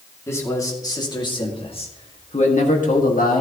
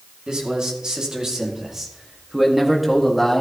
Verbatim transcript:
This was Sister Simples, who had never told a lie